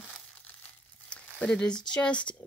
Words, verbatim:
but it is just